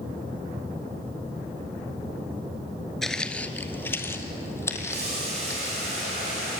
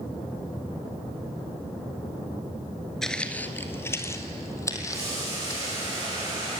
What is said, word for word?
(no speech)